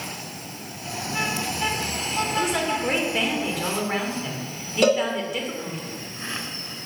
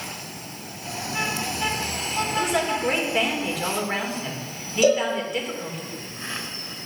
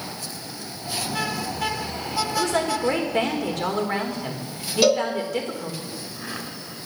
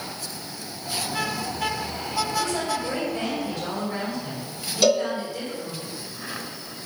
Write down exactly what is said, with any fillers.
It was like a great bandage all around him. He found it difficult